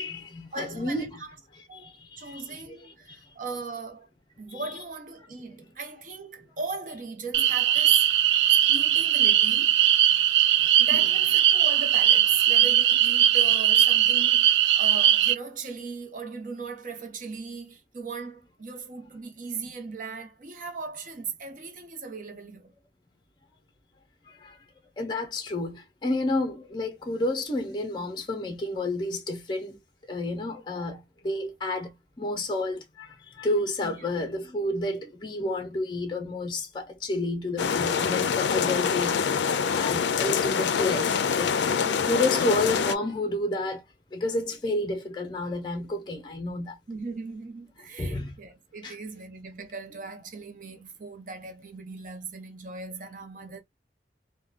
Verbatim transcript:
Also, when it Me, comes to choosing uh, what you want to eat, I think all the regions have this suitability that will fit to all the palates, whether you eat uh, something uh, you know chili, or you do not prefer chili, you want your food to be easy and bland. We have options, everything is available here. that's true. And you know, like kudos to Indian moms for making all these different, uh, you know, uh, they add more salt to some uh, the food that we want to eat, or more sp- chili to the food that the others eat, add a little bit less. Like, kudos to all the mom who do that, because it's very difficult now that I'm cooking. I know that. Yes, it is very difficult to actually make food that everybody loves and enjoys, and our mother